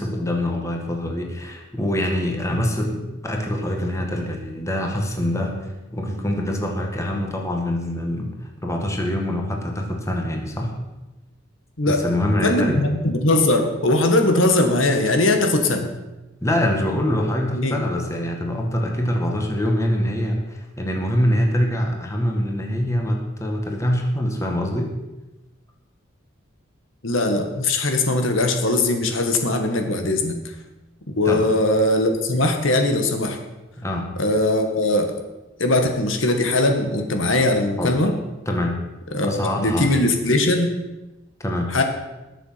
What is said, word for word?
قدامنا والله الفترة دي. ويعني أنا بس بأكد لحضرتك إن هي هترجع، يعني ده حاسس إن ده ممكن يكون بالنسبة لحضرتك أهم طبعا من من أربعتاشر يوم، ولو حتى هتاخد سنة يعني، صح؟ بس لا المهم إن هي فندم، ترجع. بتهزر؟ هو حضرتك بتهزر معايا؟ يعني ايه هتاخد سنه؟ لا أنا مش بقول له حضرتك تاخد سنة، ايه؟ بس يعني هتبقى أفضل أكيد أربعتاشر يوم، يعني إن هي يعني المهم إن هي ترجع أهم من إن هي ما ت- ما ترجعش خالص، فاهم قصدي؟ لا لا، مفيش حاجه اسمها ما ترجعش خالص، دي مش عايز اسمعها منك بعد اذنك. طب ولو سمحت يعني لو سمحت، آه آه، آه، ابعت المشكله دي حالا وانت معايا على حاضر، المكالمه. تمام. بس ه- دي تيم ه- الاسكليشن. تمام.